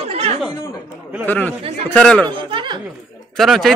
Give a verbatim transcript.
సరే ఒకసారి ఒకసారి